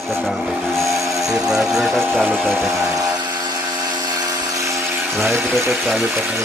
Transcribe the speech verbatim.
कटाळून देणार आहे. फिर व्हायब्रेटर चालू कर देना है. व्हायब्रेटर चालू करने के